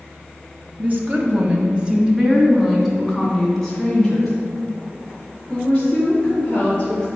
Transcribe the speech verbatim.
This good woman seemed very willing to accommodate the strangers, who were soon compelled to accept